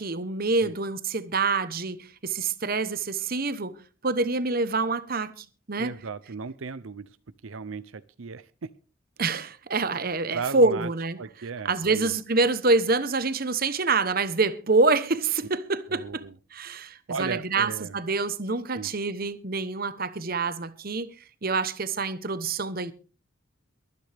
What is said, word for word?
que o Sim. medo, a ansiedade, esse estresse excessivo poderia me levar a um ataque, né. Exato, não tenha dúvidas, porque realmente aqui é É é é fogo, pragmático né. aqui é, Às vezes os realmente. primeiros dois anos a gente não sente nada, mas depois Eu Mas olha, olha, graças a eh Deus nunca sim. tive nenhum ataque de asma aqui, e eu acho que essa introdução da